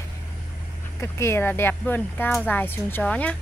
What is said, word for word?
Cực kỳ là đẹp luôn, cao dài sừng chó nhá.